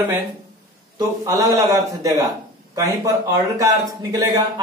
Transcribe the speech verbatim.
में तो अलग अलग अर्थ देगा। कहीं पर ऑर्डर का अर्थ निकलेगा